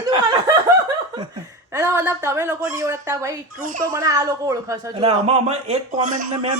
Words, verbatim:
એનો મતલબ તમે લોકો નહીં ઓળખતા ભાઈ, ટ્રુ તો મને આ લોકો ઓળખે છે. આમાં આમાં એક કોમેન્ટ ને મેં